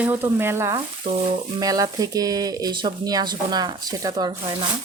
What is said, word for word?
হতো মেলা, তো মেলা থেকে এইসব নিয়ে আসবো না সেটা তো আর হয় না।